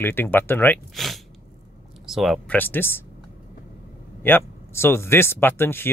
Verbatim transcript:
calculating button, right? So I'll press this. Yep. So this button here